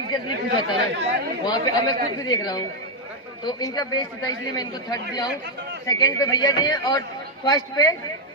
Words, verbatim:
नहीं पूछा था ना वहाँ पे, अब मैं खुद भी देख रहा हूँ तो इनका बेस्ट था इसलिए मैं इनको थर्ड दिया हूँ। सेकंड पे भैया दिए और फर्स्ट पे